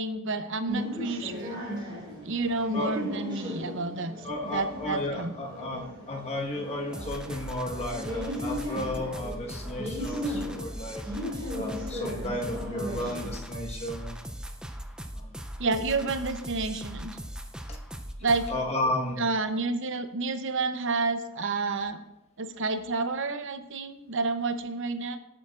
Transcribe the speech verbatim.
but I'm not pretty sure you know more But than me about that uh, that uh, oh that yeah, camp. uh, uh, uh, are you are you talking more like uh, natural uh, destinations or like uh, some kind of urban destination? Yeah, urban destination. Like Uh, um, uh, New Zealand, New Zealand has uh, a sky tower, I think, that I'm watching right now.